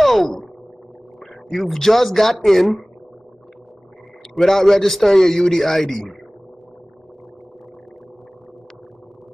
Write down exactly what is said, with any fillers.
You've just got in without registering your U D I D.